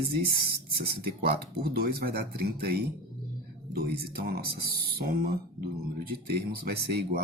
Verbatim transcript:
vezes sessenta e quatro por dois vai dar trinta e dois. Então, a nossa soma do número de termos vai ser igual